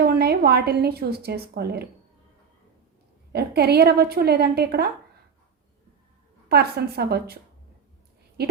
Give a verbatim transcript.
ఉన్నాయి వాటిల్ని చూస్ చేసుకోలేరు. కెరియర్ అవ్వచ్చు, లేదంటే ఇక్కడ పర్సన్స్ అవ్వచ్చు.